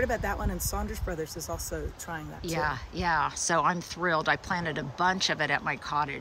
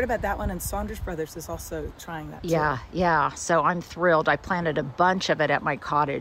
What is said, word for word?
What about that one? And Saunders Brothers is also trying that too. Yeah, yeah. So I'm thrilled. I planted a bunch of it at my cottage.